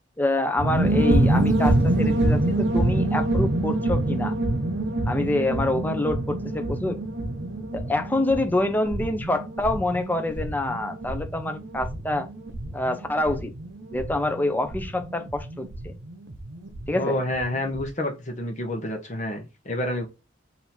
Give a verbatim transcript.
অ্যা আমার এই আমি কাজটা ছেড়ে দিতে যাচ্ছি তো তুমি অ্যাপ্রুভ করছো কিনা? আমি যে আমার ওভারলোড করতেছে প্রচুর। তো এখন যদি দৈনন্দিন শর্তটাও মনে করে যে না তাহলে তো আমার কাজটা আ ছাড়া উচিত। যেহেতু আমার ওই অফিস সত্তার কষ্ট হচ্ছে। ঠিক ও আছে? হ্যাঁ, হ্যাঁ আমি বুঝতে পারতেছি তুমি কি বলতে চাচ্ছ। হ্যাঁ, এবার আমি